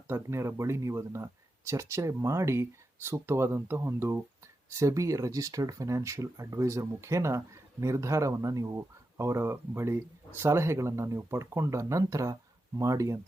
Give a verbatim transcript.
ತಜ್ಞರ ಬಳಿ ನೀವು ಅದನ್ನು ಚರ್ಚೆ ಮಾಡಿ ಸೂಕ್ತವಾದಂಥ ಒಂದು ಸೆಬಿ ರಿಜಿಸ್ಟರ್ಡ್ ಫೈನಾನ್ಷಿಯಲ್ ಅಡ್ವೈಸರ್ ಮುಖೇನ ನಿರ್ಧಾರವನ್ನು ನೀವು ಅವರ ಬಳಿ ಸಲಹೆಗಳನ್ನು ನೀವು ಪಡ್ಕೊಂಡ ನಂತರ ಮಾಡಿ ಅಂತ